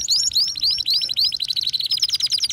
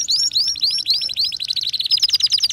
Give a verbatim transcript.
(no speech)